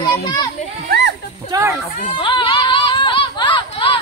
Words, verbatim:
Charles!